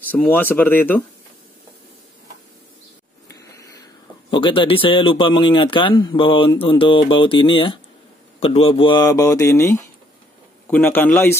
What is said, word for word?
Semua seperti itu. Oke, tadi saya lupa mengingatkan bahwa untuk baut ini ya, kedua buah baut ini gunakanlah